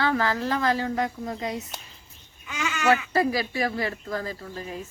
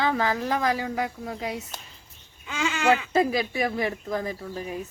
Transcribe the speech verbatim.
ആ നല്ല വല ഉണ്ടാക്കുന്നു ഗൈസ്. വട്ടം കെട്ടി അമ്മ എടുത്ത് വന്നിട്ടുണ്ട് ഗൈസ്.